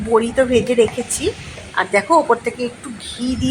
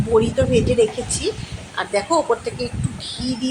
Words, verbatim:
বড়ি তো ভেজে রেখেছি, আর দেখো ওপর থেকে একটু ঘি দিয়ে